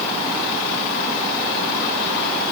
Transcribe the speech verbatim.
(no speech)